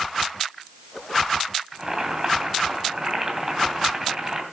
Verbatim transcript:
(no speech)